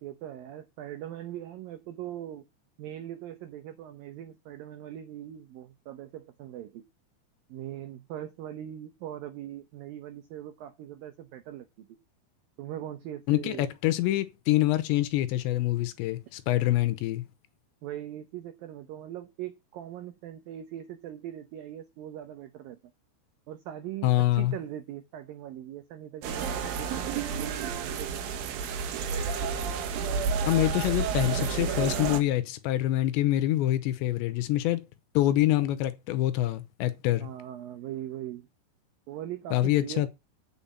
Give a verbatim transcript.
ये तो है यार, स्पाइडरमैन भी यार मेरे को तो मेनली तो ऐसे देखे तो अमेजिंग स्पाइडरमैन वाली सीरीज बहुत ज्यादा ऐसे पसंद आई थी। मेन फर्स्ट वाली और अभी नई वाली से तो काफी ज्यादा ऐसे बेटर लगती थी। तुम्हें कौन सी उनके ऐसी? एक्टर्स भी तीन बार चेंज किए थे शायद मूवीज के स्पाइडरमैन की। वही इसी चक्कर में तो मतलब एक कॉमन फ्रेंचाइजी ऐसे चलती रहती है, आई गेस वो ज्यादा बेटर रहता है। और सारी अच्छी हाँ चल रही थी स्टार्टिंग वाली भी, ऐसा नहीं था कि कुछ दिक्कत थी स्टार्टिंग से भी। हाँ मेरी तो शायद वो पहली सबसे फर्स्ट मूवी आई थी स्पाइडरमैन की, मेरी भी वही थी फेवरेट, जिसमें शायद टोबी नाम का करेक्टर वो था एक्टर। हाँ वही वही, वो वाली काफी काफ़ी अच्छा। बढ़िया।